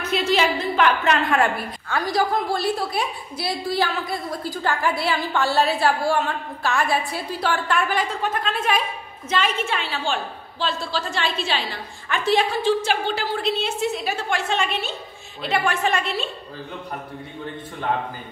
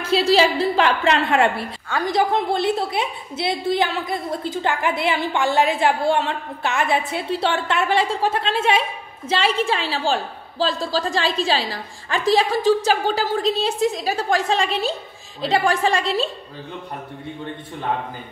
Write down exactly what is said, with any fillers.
খেয়ে তুই একদিন প্রাণ হারাবি। আমি যখন বলি তোকে যে তুই আমাকে কিছু টাকা দে, আমি পার্লারে যাব, আমার কাজ আছে, তুই তোর তার বেলায় তোর কথা কানে যায় যায় কি যায় না? বল বল তোর কথা যায় কি যায় না? আর তুই এখন চুপচাপ গোটা মুরগি নিয়ে এসেছিস, এটা তো পয়সা লাগেনি, এটা পয়সা লাগেনি, ওইগুলো ফালতুগিরি করে কিছু লাভ নেই।